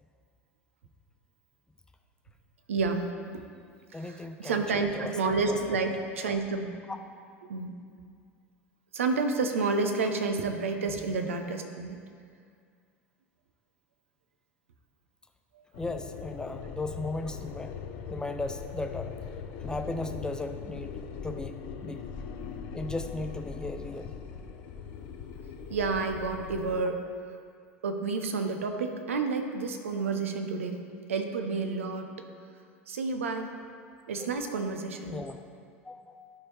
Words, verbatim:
Yeah, Anything can sometimes change the us. smallest light shines the sometimes the smallest light shines the brightest in the darkest moment. Yes, and uh, those moments remi- remind us that uh, happiness doesn't need to be big. It just need to be uh, real. Yeah, I got your uh, views on the topic and like this conversation today helped me a lot. See you, bye. It's nice conversation. Yeah.